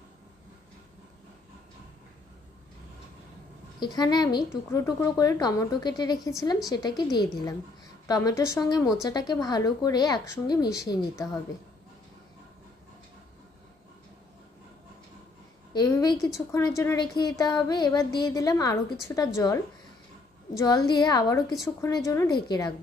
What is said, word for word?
এখানে আমি টুকরো টুকরো করে টমেটো কেটে রেখেছিলাম, সেটাকে দিয়ে দিলাম। টমেটোর সঙ্গে মোচাটাকে ভালো করে একসঙ্গে মিশিয়ে নিতে হবে। এইভাবেই কিছুক্ষণের জন্য রেখে দিতে হবে। এবার দিয়ে দিলাম আরও কিছুটা জল। জল দিয়ে আবারও কিছুক্ষণের জন্য ঢেকে রাখবো।